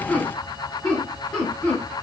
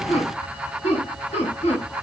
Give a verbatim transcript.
(no speech)